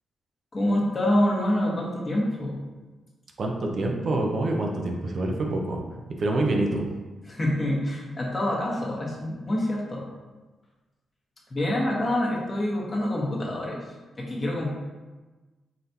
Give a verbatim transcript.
¿Cómo estás, hermano? ¿Cuánto tiempo? ¿Cuánto tiempo? ¿Cómo que cuánto tiempo? Si igual fue poco. Y pero muy bien, ¿y tú? ¿Has estado acaso? Es muy cierto. Bien, acá estoy buscando computadores. Es que quiero... comp-